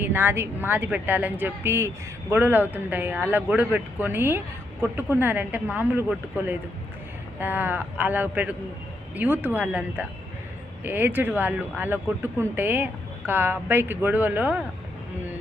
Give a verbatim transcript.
నాది మాది పెట్టాలని చెప్పి గొడవలు అవుతుంటాయి. అలా గొడవ పెట్టుకొని కొట్టుకున్నారంటే మామూలు కొట్టుకోలేదు. అలా పెట్టు యూత్ వాళ్ళంతా ఏజ్డ్ వాళ్ళు అలా కొట్టుకుంటే ఒక అబ్బాయికి గొడవలో